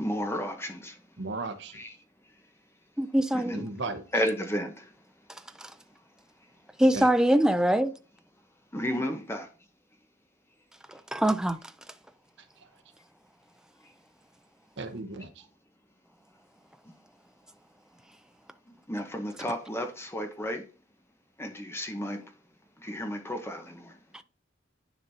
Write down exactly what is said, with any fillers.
More options. More options. He's already invite. Added event. He's yeah. already in there, right? He moved back. Uh-huh. Added event. Now from the top left, swipe right, and do you see my, do you hear my profile anywhere?